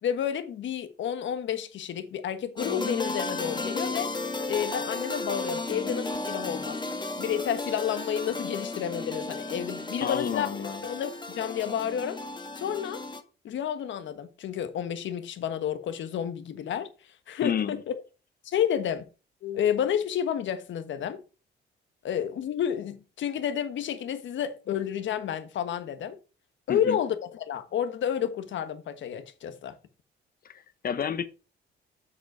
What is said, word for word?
Ve böyle bir on on beş kişilik bir erkek grubu benim üzerime doğru geliyor ve e, ben anneme bağırıyorum. Evde nasıl silah olmaz? Bireysel silahlanmayı nasıl geliştiremediniz? Hani evde biri bana silah yapacağım diye bağırıyorum. Sonra rüya olduğunu anladım. Çünkü on beş yirmi kişi bana doğru koşuyor, zombi gibiler. Hmm. Şey dedim, e, bana hiçbir şey yapamayacaksınız dedim. E, çünkü dedim bir şekilde sizi öldüreceğim ben falan dedim. Öyle oldu mesela. Orada da öyle kurtardım paçayı açıkçası. Ya ben bir